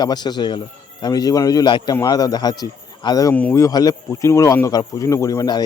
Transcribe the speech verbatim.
আবার শেষ হয়ে গেলো। আমি রিজু রিজু লাইটটা মারা তাও দেখাচ্ছি। আর দেখো মুভি হলে প্রচুর পরিমাণে অন্ধকার, প্রচণ্ড পরিমাণে। আর